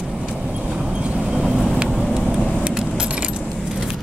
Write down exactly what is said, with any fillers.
(no speech)